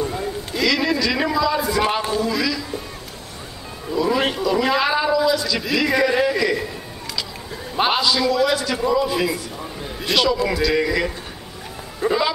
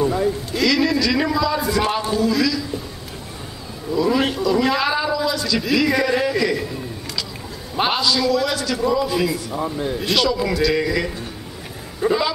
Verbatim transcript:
ini ndini muparidzi Makuvi Runyararo West Vikereke Masvingo West Province Bishop Mutenge.